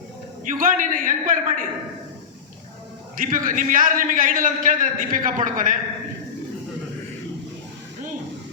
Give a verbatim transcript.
ಈಗ ನೀನು ಎಂಕ್ವೈರಿ ಮಾಡಿ. ದೀಪಿಕಾ ನಿಮ್ಗೆ ಯಾರು ನಿಮಗೆ ಐಡಲ್ ಅಂತ ಕೇಳಿದ್ರೆ ದೀಪಿಕಾ ಪಡುಕೋನೆ.